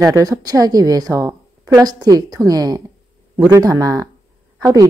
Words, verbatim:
를 섭취하기 위해서 플라스틱 통에 물을 담아 하루